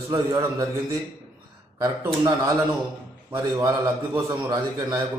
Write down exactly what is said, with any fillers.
ఇవ్వడం జరిగింది. కరెక్ట్ ఉన్న నాళ్లను మరి వాళ్ళ లబ్ధి కోసం రాజకీయ నాయకులు